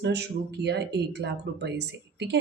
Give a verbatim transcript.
शुरू किया एक लाख रुपए से, ठीक है।